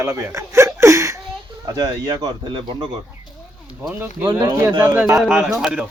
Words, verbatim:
চালাবে আচ্ছা ইয়া কর তাহলে বন্ধ কর বন্ধ কি বন্ধ কি আছে আপনারা